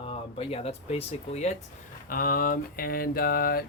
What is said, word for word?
Um, but yeah, that's basically it. Um, and uh,